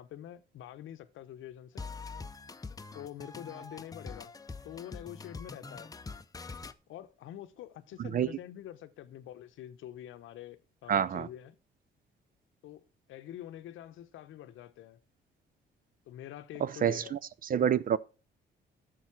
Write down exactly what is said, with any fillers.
पे मैं भाग नहीं सकता सिचुएशन से, तो मेरे को जवाब देना ही पड़ेगा, तो वो नेगोशिएट में रहता है और हम उसको अच्छे से प्रेजेंट भी कर सकते हैं अपनी पॉलिसीज जो भी है हमारे चीजें हैं, तो एग्री होने के चांसेस काफी बढ़ जाते हैं। तो मेरा टेक और फेस्ट में सबसे बड़ी प्रॉब्लम